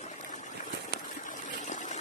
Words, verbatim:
(no speech)